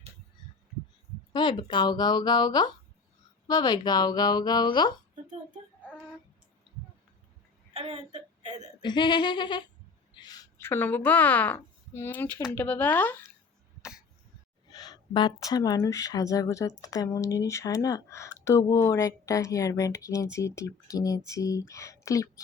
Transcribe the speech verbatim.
বাবাই গাও গাও গাও গাও বাবাই গাও গাও গাও গাও শোনো বাবা শুনতে বাবা। বাচ্চা মানুষ সাজা গোজা তো তেমন জিনিস হয় না, তবুও ওর একটা হেয়ার ব্যান্ড কিনেছি, টিপ কিনেছি, ক্লিপ